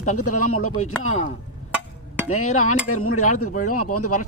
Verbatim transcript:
தங்குத்தடலாமல் உள்ளே போயிடுச்சுன்னா நேராக ஆணி கயிறு மூணு ஆழத்துக்கு போயிடும். அப்போ வந்து வறட்சி